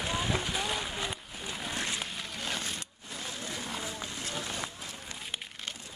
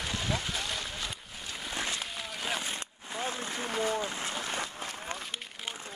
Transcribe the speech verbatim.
Probably two more.